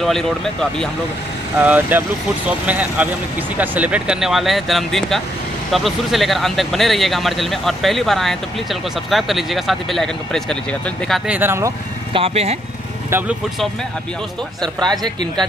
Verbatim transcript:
वाली रोड में। तो अभी हम लोग डब्लू फूड शॉप में है। अभी हम लोग किसी का सेलिब्रेट करने वाले हैं जन्मदिन का, तो आप लोग शुरू से लेकर अंत तक बने रहिएगा हमारे चैनल में। और पहली बार आए हैं तो प्लीज़ चैनल को सब्सक्राइब कर लीजिएगा, साथ ही बेल आइकन को प्रेस कर लीजिएगा। तो दिखाते हैं इधर हम लोग कहाँ पे हैं, डब्लू फूड शॉप में। अभी दोस्तों सरप्राइज है किनका